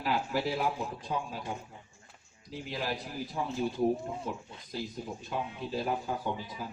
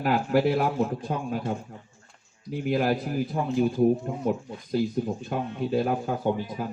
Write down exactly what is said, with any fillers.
นาดไม่ได้รับหมดทุกช่องนะครับนี่มีรายชื่อช่อง ยูทูบ ทั้งหมดสี่สิบหกช่องที่ได้รับค่าคอมมิชชั่น